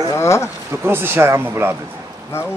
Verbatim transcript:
اه تكروس الشاي يا عم ابو العبد.